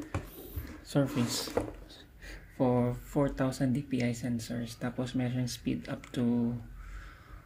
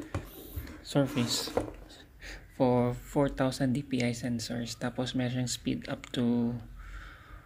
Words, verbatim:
surface for four thousand D P I sensors, tapos meron speed up to